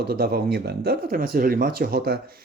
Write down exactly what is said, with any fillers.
dodawał nie będę. Natomiast jeżeli macie ochotę